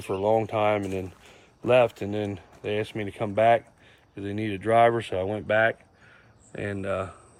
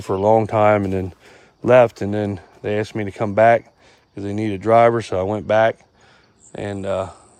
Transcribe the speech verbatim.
for a long time and then left, and then they asked me to come back because they need a driver, so I went back, and uh,